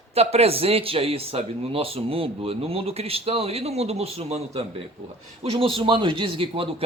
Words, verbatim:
Está presente aí, sabe, no nosso mundo, no mundo cristão e no mundo muçulmano também, porra. Os muçulmanos dizem que quando o